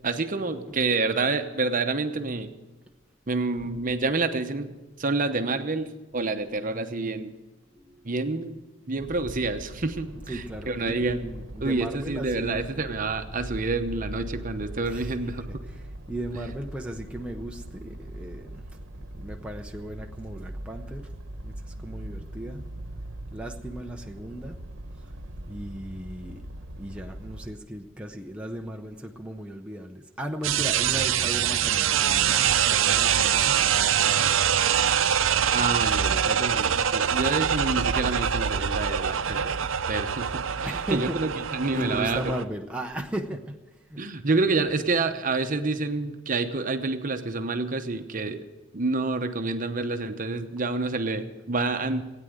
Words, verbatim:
Así como que de verdad, verdaderamente me, me, me llame la atención son las de Marvel o las de terror así bien, bien, bien producidas. Sí, Que claro. uno diga, Y de uy, esto sí, Marvel de verdad, así. esto se me va a subir en la noche cuando esté durmiendo. Y de Marvel, pues así que me guste. eh, me pareció buena como Black Panther. Esa es como divertida. Lástima la segunda. Y, y ya, no sé, es que casi las de Marvel son como muy olvidables. Ah, no, mentira, es la de Spider-Man también. Ah, bueno, la verdad que yo de eso ni siquiera me hice la segunda de Black Panther, pero yo creo que esa ni me ¿Te la voy a gusta ver. Marvel? Ah, Yo creo que ya, es que a, a veces dicen que hay, co- hay películas que son malucas y que no recomiendan verlas, entonces ya uno se le va an-